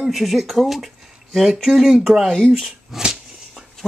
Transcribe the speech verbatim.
Is it called? Yeah, Julian Graves.